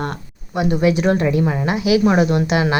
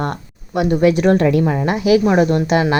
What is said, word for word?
ಒಂದು veg roll ready ಮಾಡೋಣ. ಹೇಗೆ ಮಾಡೋದು ಅಂತ ನಾನು